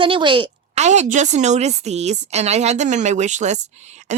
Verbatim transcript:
Anyway, I had just noticed these, and I had them in my wish list, and